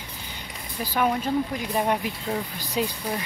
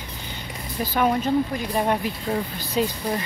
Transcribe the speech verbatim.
Pessoal, onde eu não pude gravar vídeo pra vocês por